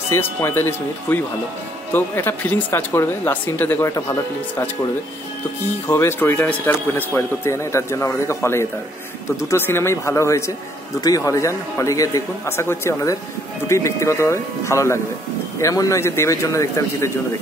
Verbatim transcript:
শেষ পঁয়তাল্লিশ মিনিট খুবই ভালো। তো একটা ফিলিংস কাজ করবে, লাস্ট সিনটা দেখো একটা ভালো ফিলিংস কাজ করবে। তো কি হবে স্টোরিটা আমি সেটা আর কোনো স্পয়েল করতে চাই না, এটার জন্য আপনাদেরকে হলে যেতে হবে। তো দুটো সিনেমাই ভালো হয়েছে, দুটোই হলে যান, হলে গিয়ে দেখুন। আশা করছি আপনাদের দুটোই ব্যক্তিগতভাবে ভালো লাগবে। এমন নয় যে দেবের জন্য দেখতে হবে, জিতের জন্য দেখতে